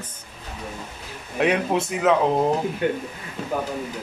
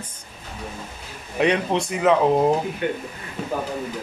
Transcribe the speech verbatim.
Ayan po sila, oh.